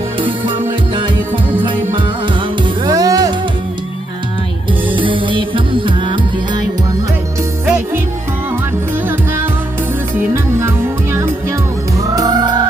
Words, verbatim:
ที่ความในใจของใครบางอายเอ่ยคำถามที่อายวนไว้ให้คิดพอดเพื่อเก่าคือสีนั่งเงาย้ำเจ้าบ่มา